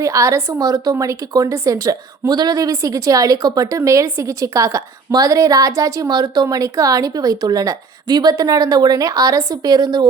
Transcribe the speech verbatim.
அரசு மருத்துவமனைக்கு கொண்டு சென்று முதலுதவி சிகிச்சை அளிக்கப்பட்டு மேல் சிகிச்சைக்காக மதுரை ராஜாஜி மருத்துவமனைக்கு அனுப்பி வைத்துள்ளனர். விபத்து நடந்த உடனே அரசு பேருந்து